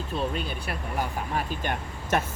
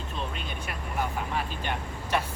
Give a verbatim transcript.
ทัวริง Edition ของเราสามารถที่จะจัด